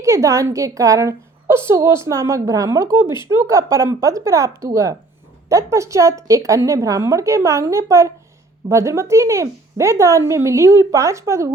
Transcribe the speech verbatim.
के दान के कारण उस सुघोष नामक ब्राह्मण को विष्णु का परम पद प्राप्त हुआ। तत्पश्चात एक अन्य ब्राह्मण के मांगने पर भद्रमती ने वह दान में मिली हुई पांच पद